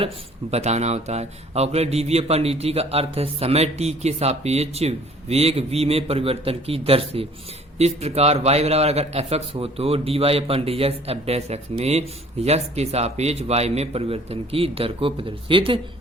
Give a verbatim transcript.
बताना होता है। अगला डीवी अपन डीटी का अर्थ है समय टी के सापेक्ष वेग v में परिवर्तन की दर से। इस प्रकार y बराबर अगर एफ एक्स हो तो डी वाई अपन D x F dash x में यक्स के सापेक्ष y में परिवर्तन की दर को प्रदर्शित